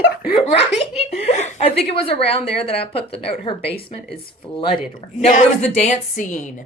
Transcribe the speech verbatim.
Right? I think it was around there that I put the note, her basement is flooded. No, yeah. It was the dance scene.